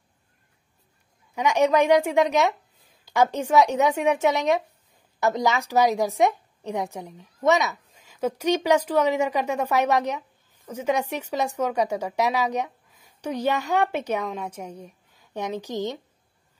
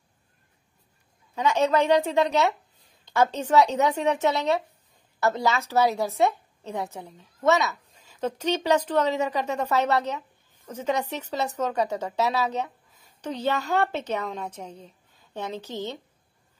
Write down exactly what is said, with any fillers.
है ना। एक बार इधर से इधर गए, अब इस बार इधर से इधर चलेंगे, अब लास्ट बार इधर से इधर चलेंगे, हुआ ना। तो थ्री प्लस टू अगर इधर करते तो फाइव आ गया, उसी तरह सिक्स प्लस फोर करते तो टेन आ गया। तो यहाँ पे क्या होना चाहिए, यानी कि